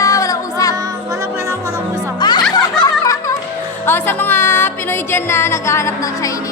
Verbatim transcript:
Walang usap. Wala pa lang, walang usap. O, sa mga Pinoy dyan na naghahanap ng shiny